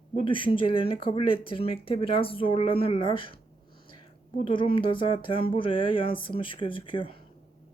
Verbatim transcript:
bu düşüncelerini kabul ettirmekte biraz zorlanırlar. Bu durum da zaten buraya yansımış gözüküyor.